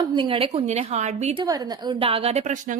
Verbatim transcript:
നിങ്ങളുടെ കുഞ്ഞിനെ heart beat വരുന്ന ഉണ്ടാകാതെ പ്രശ്നങ്ങൾ